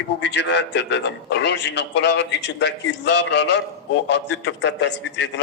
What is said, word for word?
bu vicdanettir dedim. Rojinin kulağı içindeki labralar o adli tıpta tespit edilen